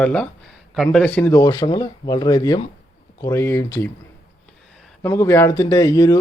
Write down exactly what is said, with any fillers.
അല്ല കണ്ടകശനി ദോഷങ്ങൾ വളരെയധികം കുറയുകയും ചെയ്യും. നമുക്ക് വ്യാഴത്തിൻ്റെ ഈ ഒരു